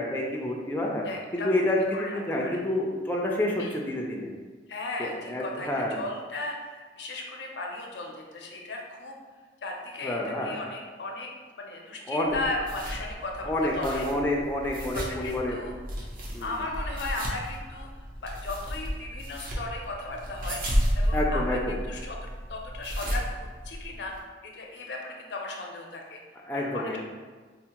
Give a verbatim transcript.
একটাই কি ভর্তি হয় না? কিন্তু একদম এটা ঠিক কিন্তু করে না। হ্যাঁ, কিন্তু জলটা শেষ হচ্ছে হুম। দিনে, দিনে। তো হ্যাঁ, ঠিক এক কথা। এটা হ্যাঁ, জলটা বিশেষ করে পানীয় জল যেটা সেইটার খুব চারদিকে হ্যাঁ, এটা হ্যাঁ। নিয়ে অনেক, অনেক মানে দুশ্চিন্তা অনেক, এবং মানুষ অনেক কথা অনেক, বলে। অনেক, অনেক, অনেক, অনেক তবে পরিমাণে কিন্তু হুম, আমার মনে হয় আমরা কিন্তু বা যতই বিভিন্ন স্তরে কথাবার্তা হয় এবং একদম, আমরা একদম, কিন্তু সত ততটা সজাগ হচ্ছি কিনা এটা এই ব্যাপারে কিন্তু আমার সন্দেহ থাকে। একদম, অনেক একদম।